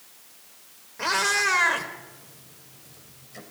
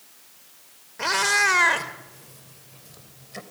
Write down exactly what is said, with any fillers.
(no speech)